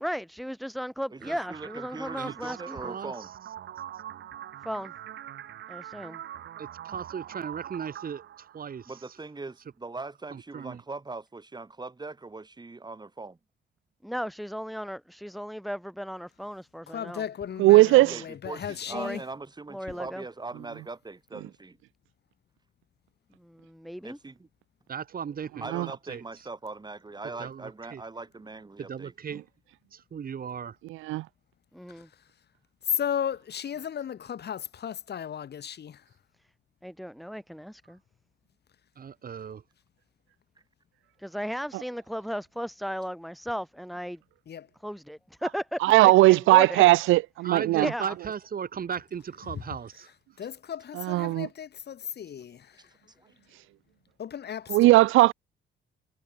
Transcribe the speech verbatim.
Right, she was just on Club. Yeah, she was on Clubhouse last week. Phone. phone, I assume. It's possibly trying to recognize it twice. But the thing is, the last time she was on Clubhouse, was she on Club Deck or was she on her phone? No, she's only on her. She's only ever been on her phone, as far as Club I know. Deck wouldn't. Who is this? Anyway, but has she? Uh, and I'm assuming Lori she Lego. probably has automatic updates, doesn't she? Maybe. She, That's what I'm thinking. I don't update updates. my stuff automatically. I like. I, ran, I like the manually update. To duplicate who you are. Yeah. Mm-hmm. So she isn't in the Clubhouse Plus dialogue, is she? I don't know. I can ask her. Uh oh. Because I have oh. seen the Clubhouse Plus dialogue myself, and I yep. closed it. I always bypass it. I'm like, no. Yeah. Bypass or come back into Clubhouse. Does Clubhouse um, have any updates? Let's see. Open apps. We are talking.